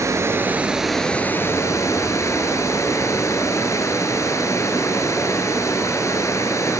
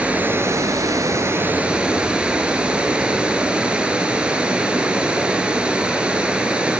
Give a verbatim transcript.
(no speech)